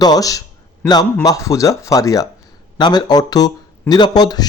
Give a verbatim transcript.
দশ নাম মাহফুজা ফারিয়া, নামের অর্থ নিরাপদ